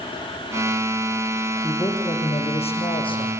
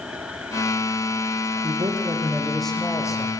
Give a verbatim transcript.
I boca di una grosmasa.